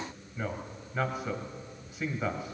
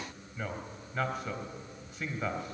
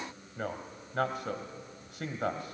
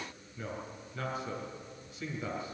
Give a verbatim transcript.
No, not so. Sing thus.